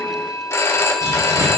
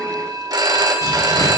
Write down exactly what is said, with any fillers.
(no speech)